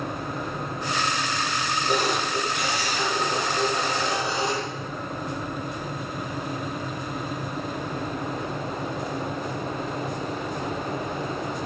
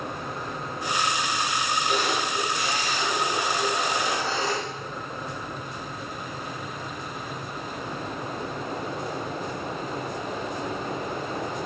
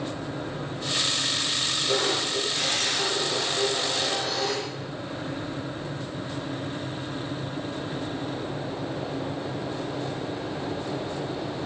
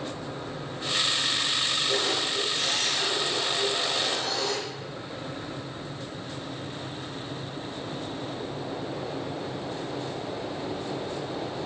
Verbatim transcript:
(no speech)